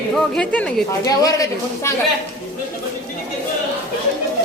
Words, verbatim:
हो घेते ना घेते.